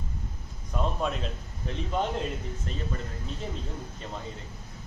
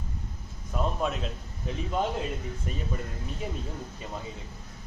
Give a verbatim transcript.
சமன்பாடுகள் தெளிவாக எழுதி செய்யப்படுவது மிக மிக முக்கியமாக இருக்கு.